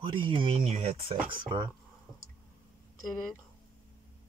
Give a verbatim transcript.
What do you mean you had sex, bro? Did it?